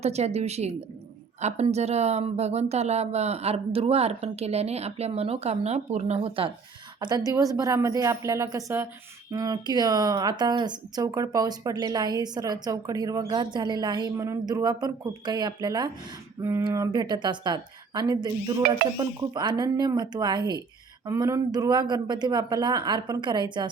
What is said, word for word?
आताच्या दिवशी आपण जर भगवंताला दुर्वा अर्पण केल्याने आपल्या मनोकामना पूर्ण होतात. आता दिवसभरामध्ये आपल्याला कसं की आता चौकड पाऊस पडलेला आहे, सर चौकड हिरवंगार झालेला आहे, म्हणून दुर्वा पण खूप काही आपल्याला भेटत असतात आणि दुर्वाचं पण खूप अनन्य महत्त्व आहे. म्हणून दुर्वा गणपती बाप्पाला अर्पण करायचा असतो.